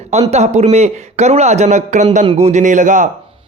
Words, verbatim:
अंतःपुर में करुणाजनक क्रंदन गूंजने लगा।